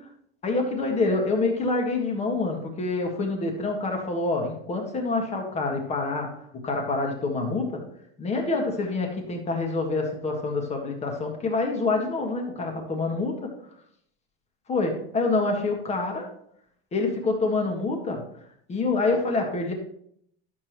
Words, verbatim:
Aí ó que doideira, eu, eu meio que larguei de mão, mano, porque eu fui no Detran, o cara falou, ó, enquanto você não achar o cara e parar, o cara parar de tomar multa, nem adianta você vir aqui tentar resolver a situação da sua habilitação, porque vai zoar de novo, né? O cara tá tomando multa. Foi. Aí eu não achei o cara, ele ficou tomando multa, e eu- aí eu falei, ah, perdi